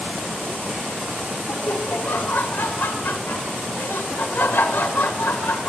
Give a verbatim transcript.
(no speech)